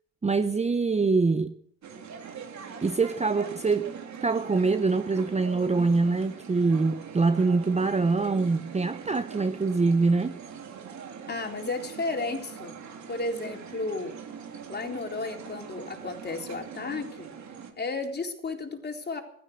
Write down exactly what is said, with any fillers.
Mas e, e você ficava, você ficava com medo, não? Por exemplo, lá em Noronha, né? Que lá tem muito tubarão, tem ataque lá, inclusive, né? Ah, mas é diferente, Su. Por exemplo, lá em Noronha, quando acontece o ataque, é descuido do pessoal.